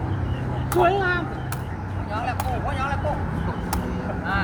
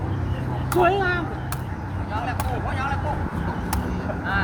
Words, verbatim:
สวยงาม